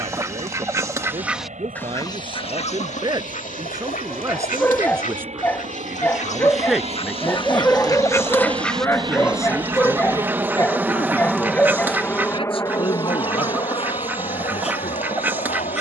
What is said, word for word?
You'll find yourself in bed in something less than a pig's whisper. Give your child a shake, make more food. Gradually see the It's in the level of mystery.